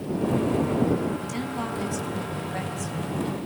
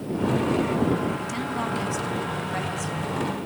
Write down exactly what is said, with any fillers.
Ten o'clock next morning, breakfast was ready.